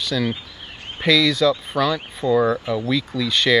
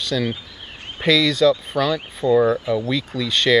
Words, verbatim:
and pays up front for a weekly share.